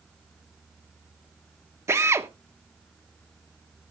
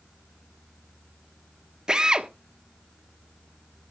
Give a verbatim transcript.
(no speech)